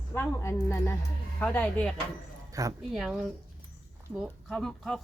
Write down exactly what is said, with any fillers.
ว่างอันนั้นนะเขาได้เรียกอันครับอีหยังบุเขาเขา